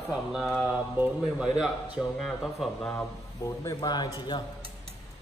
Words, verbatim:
Tác phẩm là bốn mươi mấy đấy ạ. Chiều ngang tác phẩm là bốn mươi ba anh chị nhá.